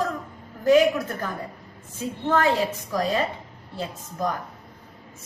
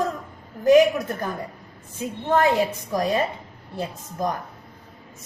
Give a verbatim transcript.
ஒரு வே கொடுத்துருக்காங்க, sigma X square X பார்.